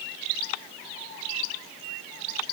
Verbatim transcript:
(no speech)